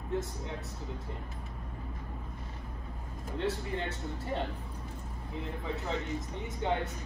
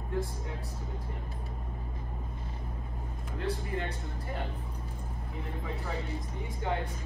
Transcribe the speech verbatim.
this x to the tenth. So this would be an x to the tenth. And if I try to use these guys